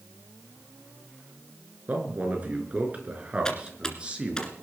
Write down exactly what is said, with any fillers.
Well, one of you go to the house and see what